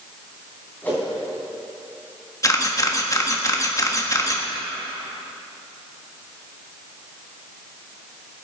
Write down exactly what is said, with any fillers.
(no speech)